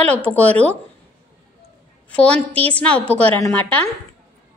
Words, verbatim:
ఒప్పుకోరు, ఫోన్ తీసినా ఒప్పుకోరు అనమాట.